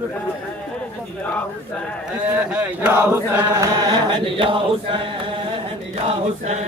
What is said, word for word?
या हुसैन या हुसैन या हुसैन या हुसैन।